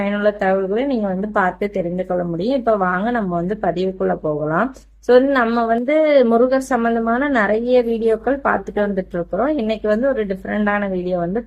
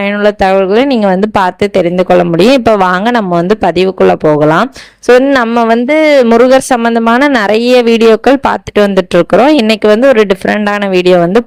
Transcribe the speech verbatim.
பயனுள்ள தகவல்களை நீங்கள் வந்து பார்த்து தெரிந்து கொள்ள முடியும். இப்போ வாங்க நம்ம வந்து பதிவுக்குள்ளே போகலாம். ஸோ நம்ம வந்து முருகர் சம்பந்தமான நிறைய வீடியோக்கள் பார்த்துட்டு வந்துட்டு இருக்கிறோம். இன்னைக்கு வந்து ஒரு டிஃப்ரெண்டான வீடியோ வந்து